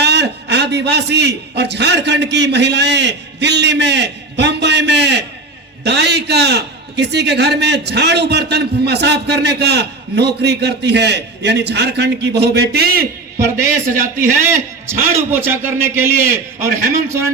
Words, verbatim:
आदिवासी और झारखंड की महिलाएं दिल्ली में, बंबई में दाई का, किसी के घर में झाड़ू बर्तन साफ करने का नौकरी करती है। यानी झारखंड की बहू बेटी प्रदेश जाती है झाड़ू पोछा करने के लिए। और हेमंत सोरेन